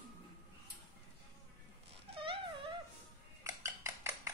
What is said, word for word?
(no speech)